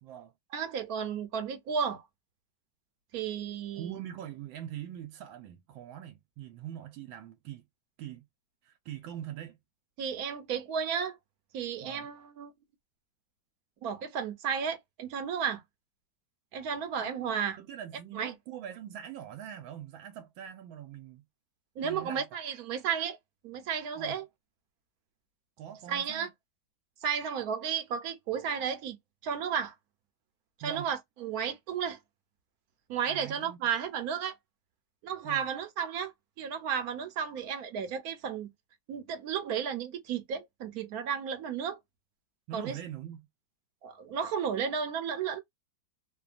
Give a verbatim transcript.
Vâng. Ta có thể còn còn cái cua thì Ui, mình gọi em thấy mình sợ này, khó này, nhìn hôm nọ chị làm kỳ kỳ kỳ công thật đấy. thì em cái cua nhá, thì em Vâng. bỏ cái phần xay ấy, em cho nước vào, em cho nước vào em Đầu hòa, tiên là em nhớ ngoáy. cua về xong giã nhỏ ra phải không, giã dập ra xong bắt đầu mình Nếu mình mà mới có làm máy xay thì dùng máy xay ấy, dùng máy xay cho nó dễ. Vâng. có có Xay máy xay. nhá, xay xong rồi có cái có cái cối xay đấy thì cho nước vào, cho nước Vâng. vào ngoáy tung lên, ngoáy để cho nó Ngoáy. hòa hết vào nước ấy. Nó hòa Vâng. vào nước xong nhá, khi mà nó hòa vào nước xong thì em lại để cho cái phần, lúc đấy là những cái thịt đấy, phần thịt nó đang lẫn vào nước, Nó còn nổi cái lên đúng không? nó không nổi lên đâu, nó lẫn lẫn